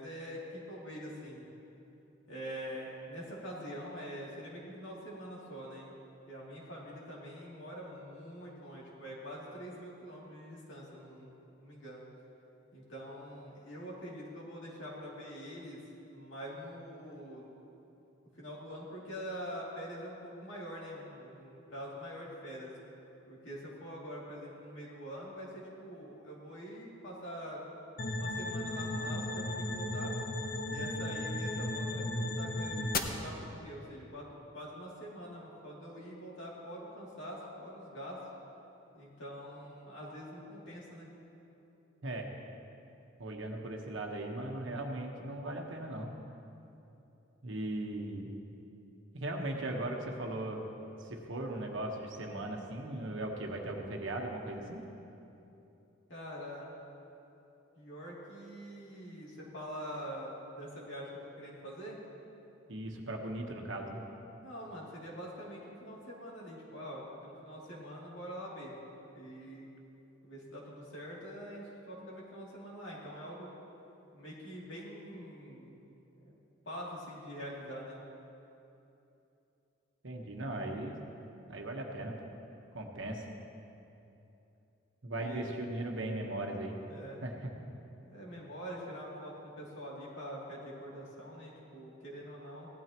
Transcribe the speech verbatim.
É, que talvez, assim, é, nessa ocasião, é, seria meio que um final de semana só, né? Porque a minha família também mora muito longe, tipo, é quase três mil quilômetros de distância, não, não me engano. Então, eu acredito que eu vou deixar para ver eles mais no, no final do ano, porque a férias é um pouco maior, né? Um prazo maior de férias. Porque se eu for agora, por exemplo, no meio do ano, vai ser tipo, eu vou ir passar uma semana lá no máximo, já vou ter que voltar, e essa ida e essa volta vai custar coisa de quatro dias, ou seja, quase uma semana, quando eu ir e voltar, fora o cansaço, fora os gastos, então, às vezes não compensa, né? É, olhando por esse lado aí, mano, realmente não vale a pena não. E realmente agora que você falou, se for um negócio de semana assim, é o que? Vai ter algum feriado, alguma coisa assim? Cara, pior que você fala dessa viagem que eu tô querendo fazer? E isso pra Bonito, no caso. Não, mano, seria basicamente um final de semana ali, tipo, ah, é um final de semana, bora lá ver. E ver se dá tudo certo, a gente só fica meio que final de semana lá. Então é algo meio que bem fácil assim de realizar, né? Entendi. Não, aí, aí vale a pena, pô. Compensa. Vai investir o dinheiro bem em memórias aí. É, é memória, tirar uma foto com o pessoal ali pra ficar de recordação, né? Tipo, querendo ou não.